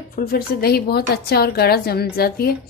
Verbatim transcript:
Full फिर से दही बहुत अच्छा और गाढ़ा जम जाती है।